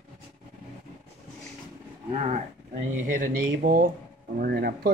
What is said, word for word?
All right, then you hit enable, and we're gonna put